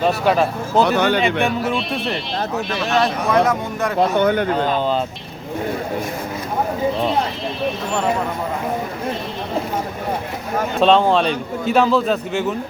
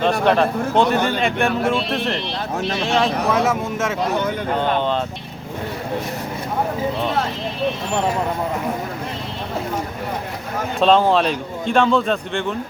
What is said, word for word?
দশ কাটা প্রতিদিন এক দেড় মন করে উঠতেছে। পয়লা মন্দার কত হলে দিবে? আসসালামু আলাইকুম। কি দাম বলছে আজকে বেগুন?